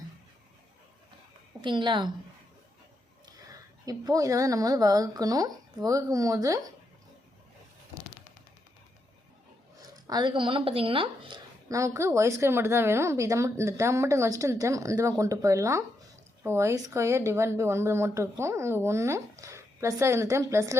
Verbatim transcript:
ஓகேங்களா. இப்போது இதை வந்து நம்ம வந்து வகுக்கணும். வகுக்கும் போது அதுக்கு முன்னே பார்த்திங்கன்னா நமக்கு ஒய் ஸ்கொயர் மட்டும் தான் வேணும். இப்போ இதை மட்டும் இந்த டேர்ம் மட்டும் வச்சுட்டு இந்த டேர்ம் இந்த மாதிரி கொண்டு போயிடலாம். இப்போ ஒய் ஸ்கொயர் டிவைட் பை ஒன்பது மட்டும் இருக்கும். இங்கே ஒன்று ப்ளஸ்ஸாக இந்த டைம் ப்ளஸில்